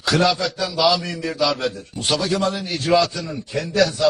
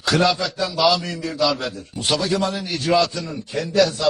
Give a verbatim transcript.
hilafetten daha mühim bir darbedir. Mustafa Kemal'in icraatının kendi hesabı